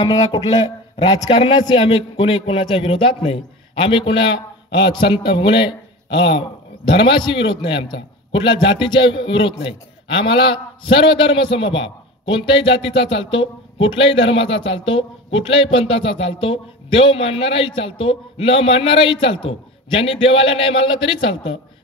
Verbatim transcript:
आम्हाला कुठल्या राजकारणाशी आम्ही कोणी कोणाच्या विरोधात नाही, आम्ही कोणा संत कोणी धर्माशी विरोध नाही, आमचा कुठल्या जातीचा विरोध नाही, आम्हाला सर्व धर्म समभाव, कोणत्याही जातीचा चालतो, कुठल्याही धर्माचा चालतो, कुठल्याही पंथाचा चालतो, देव मानणाराही चालतो, न मानणाराही चालतो, ज्यांनी देवाला नाही मानलं तरी चालतं,